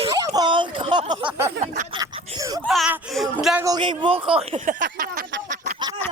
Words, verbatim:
Buko. Ah, naguging buko.